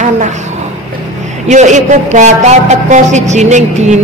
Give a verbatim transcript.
anak yo iku bakal teko sijining dina